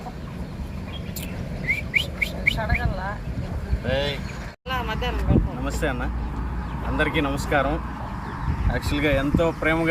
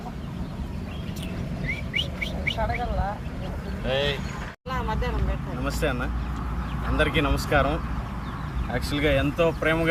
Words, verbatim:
నమస్తే అన్న, అందరికీ నమస్కారం. యాక్చువల్గా ఎంతో ప్రేమగా